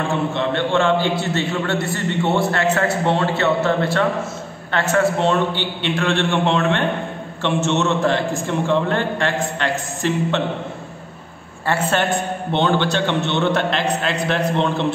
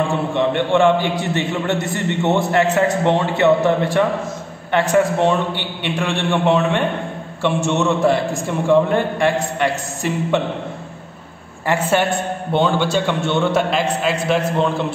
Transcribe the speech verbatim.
मुकाबले। और आप एक चीज देख लो बेटा, this is because x x bond क्या होता है हमेशा, एक्स एक्स बॉन्ड इंटरहाइड्रोजन कंपाउंड में कमजोर होता है, किसके मुकाबले, x x. Simple, x x bond बच्चा कमजोर होता है, एक्स एक्स डेक्स बॉन्ड कमजोर